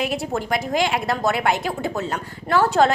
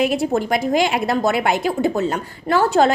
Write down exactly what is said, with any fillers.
হয়ে গেছি পরিপাটি হয়ে একদম বরের বাইকে উঠে পড়লাম। নাও চলো